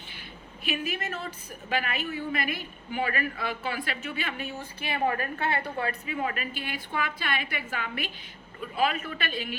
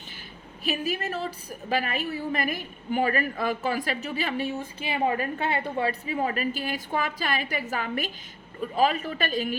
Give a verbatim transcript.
हिंदी में नोट्स बनाई हुई हूँ मैंने, मॉडर्न कॉन्सेप्ट जो भी हमने यूज़ किए हैं मॉडर्न का है, तो वर्ड्स भी मॉडर्न के हैं। इसको आप चाहें तो एग्ज़ाम में ऑल टोटल इंग्लिश